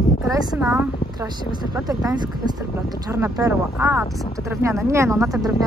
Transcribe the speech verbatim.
Krajsyna trasie Westerplatte, Gdańsk, Westerplatte, Czarna Perła. A, to są te drewniane. Nie no, na te drewniane